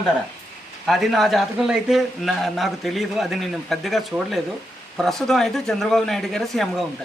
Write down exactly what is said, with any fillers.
అంటారా? అది నా జాతకంలో అయితే నా నాకు తెలియదు, అది నేను పెద్దగా చూడలేదు. ప్రస్తుతం అయితే చంద్రబాబు నాయుడు గారు సీఎంగా ఉంటారు.